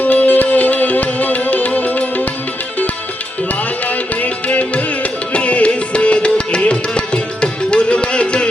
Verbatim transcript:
(no speech)